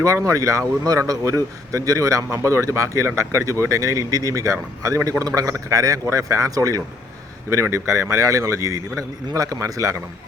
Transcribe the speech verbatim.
ഒരുപാടൊന്നും അടിക്കില്ല. ആ ഒന്നോ രണ്ടോ ഒരു സെഞ്ചുറി ഒരു അമ്പത് അടിച്ച് ബാക്കിയെല്ലാം ടക്കടിച്ച് പോയിട്ട് എങ്ങനെയെങ്കിലും ഇന്ത്യൻ ടീമിൽ കയറണം. അതിനുവേണ്ടി കൊടുത്ത് ഇവിടെ കിടന്ന് കരയാൻ കുറേ ഫാൻസ് ഓളികളുണ്ട് ഇവന് വേണ്ടി കരയാൻ മലയാളി എന്നുള്ള രീതിയിൽ. ഇവനെ നിങ്ങളൊക്കെ മനസ്സിലാക്കണം.